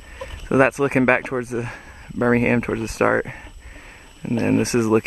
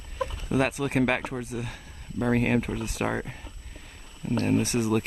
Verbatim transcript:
So that's looking back towards the Birmingham, towards the start. And then this is looking